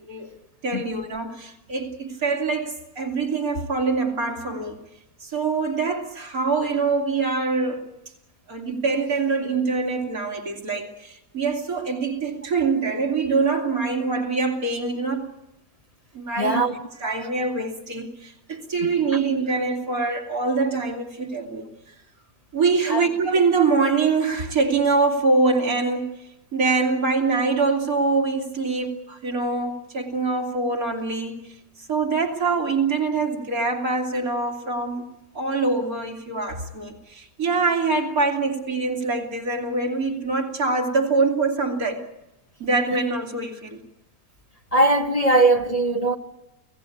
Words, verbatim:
tell you, you know, it, it felt like s- everything had fallen apart for me. So that's how, you know, we are uh, dependent on internet nowadays. Like, we are so addicted to internet, we do not mind what we are paying, we do not mind Yeah, how much time we are wasting, but still we need internet for all the time. If you tell me, we wake up in the morning checking our phone, and then by night also we sleep, you know, checking our phone only. So that's how internet has grabbed us, you know, from all over, if you ask me. Yeah, I had quite an experience like this, and when we do not charge the phone for some time, then when also we feel. I agree. I agree. You know,